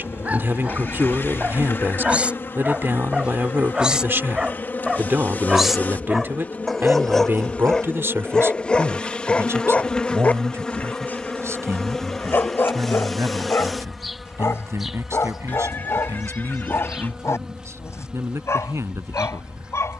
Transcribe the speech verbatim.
and having procured a handbasket, let it down by a rope into the shack. The dog immediately leapt into it, and by being brought to the surface, pointed to the gypsy. Warm to perfect skin and back, revels of their extirpation depends mainly on humans. Let them lick the hand of the operator.